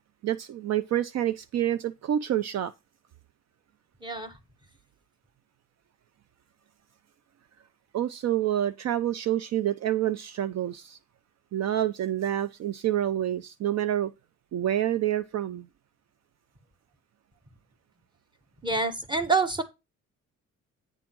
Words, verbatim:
That's my first-hand experience of culture shock. Yeah. Also, uh, travel shows you that everyone struggles, loves, and laughs in similar ways, no matter where they are from. Yes, and also